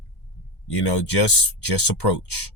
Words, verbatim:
You know, just just approach.